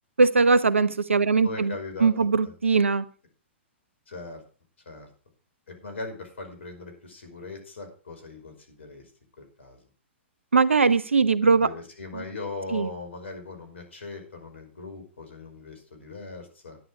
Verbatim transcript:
Questa cosa penso sia Poi è veramente un po' capitato a te. bruttina. Certo, certo. E magari per fargli prendere più sicurezza cosa gli consiglieresti in quel caso? Magari sì, di Per dire: prova "Sì, ma sì. io magari poi non mi accettano nel gruppo se io mi vesto diversa".